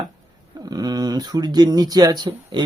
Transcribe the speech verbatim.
সূর্যের নিচে আছে, এই